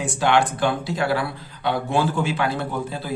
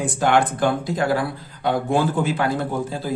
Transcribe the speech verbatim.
Starch, गम, ठीक है। अगर हम गोंद को भी पानी में घोलते हैं तो